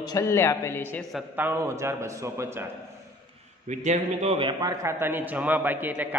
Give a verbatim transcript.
છેલ્લે આપેલી છે સત્તાણું હજાર બસો પચાસ। વિદ્યાર્થી મિત્રો, વેપાર ખાતાની જમા બાકી એટલે